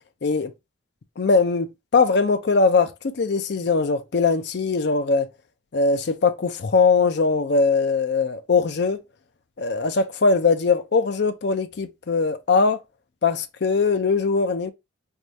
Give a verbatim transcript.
Et même pas vraiment que la V A R, toutes les décisions, genre penalty, genre, euh, euh, je sais pas, coup franc, genre euh, hors-jeu. Euh, à chaque fois, elle va dire hors-jeu pour l'équipe euh, A parce que le joueur n'est